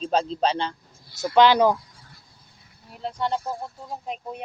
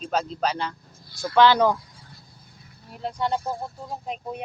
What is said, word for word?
giba-giba na. So paano? Hilang sana po akong tulong kay Kuya.